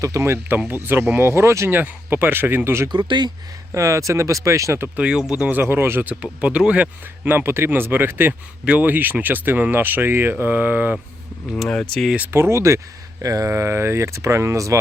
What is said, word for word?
Тобто ми там зробимо огородження. По-перше, він дуже крутий, це небезпечно, тобто його будемо загороджувати. По-друге, нам потрібно зберегти біологічну частину нашої цієї споруди, як це правильно назвати,